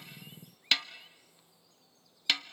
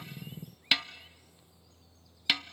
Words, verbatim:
(no speech)